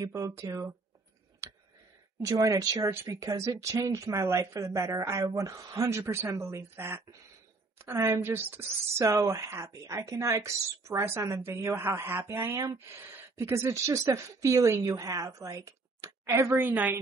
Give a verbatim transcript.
people to join a church because it changed my life for the better. I one hundred percent believe that. And I'm just so happy. I cannot express on the video how happy I am because it's just a feeling you have, like, every night